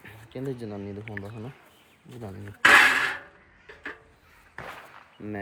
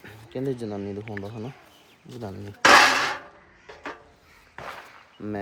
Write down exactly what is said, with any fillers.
ਕਹਿੰਦੇ ਜਨਾਨੀ ਦਿਖਾਉਂਦਾ ਹੈ ਨਾ, ਜਨਾਨੀ। ਮੈਂ